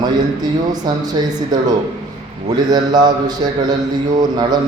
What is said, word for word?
ದಮಯಂತಿಯೂ ಸಂಶಯಿಸಿದಳು. ಉಳಿದೆಲ್ಲ ವಿಷಯಗಳಲ್ಲಿಯೂ ನಳನು